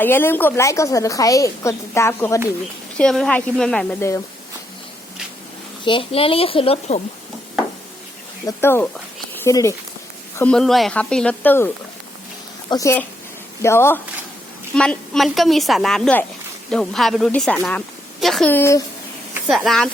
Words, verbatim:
อย่าลืมกดไลค์กด ซับสไครบ์กดติดตามกดกระดิ่งเชื่อไม่พลาดคลิปใหม่ๆเหมือนเดิมโอเคและนี่ก็คือรถผมรถตู้คิดดูดิคือมันรวยครับปีรถตู้โอเคเดี๋ยวมันมันก็มีสระน้ำด้วยเดี๋ยวผมพาไปดูที่สระน้ำก็คือสระน้ำ